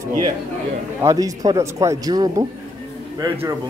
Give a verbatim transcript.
Yeah, yeah. Are these products quite durable? Very durable.